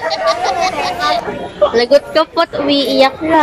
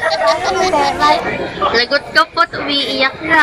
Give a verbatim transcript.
Lagot ka po't umiiyak na.